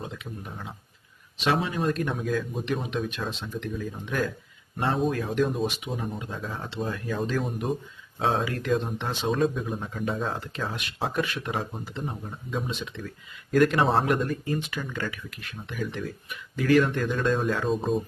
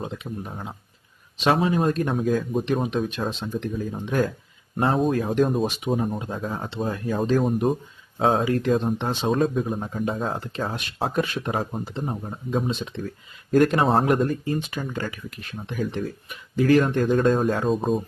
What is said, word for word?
ಅದಕ್ಕೆ ಮುಂದಾಗೋಣ. ಸಾಮಾನ್ಯವಾಗಿ ನಮಗೆ ಗೊತ್ತಿರುವಂಥ ವಿಚಾರ ಸಂಗತಿಗಳೇನೆಂದರೆ, ನಾವು ಯಾವುದೇ ಒಂದು ವಸ್ತುವನ್ನು ನೋಡಿದಾಗ ಅಥವಾ ಯಾವುದೇ ಒಂದು ರೀತಿಯಾದಂತಹ ಸೌಲಭ್ಯಗಳನ್ನು ಕಂಡಾಗ ಅದಕ್ಕೆ ಆಶ್ ಆಕರ್ಷಿತರಾಗುವಂಥದ್ದು ನಾವು ಗಮನಿಸಿರ್ತೀವಿ. ಇದಕ್ಕೆ ನಾವು ಆಂಗ್ಲದಲ್ಲಿ ಇನ್ಸ್ಟೆಂಟ್ ಗ್ರಾಟಿಫಿಕೇಶನ್ ಅಂತ ಹೇಳ್ತೀವಿ. ದಿಢೀರಂತ ಎದುರುಗಡೆ ಯಾರೋ ಒಬ್ಬರು